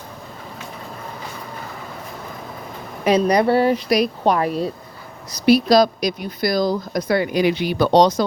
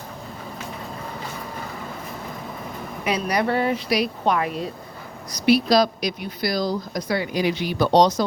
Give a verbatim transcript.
And never stay quiet. Speak up if you feel a certain energy, but also